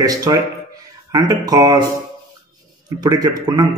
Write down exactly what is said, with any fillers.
X why and cos ఇప్పుడే చెప్పుకున్నాం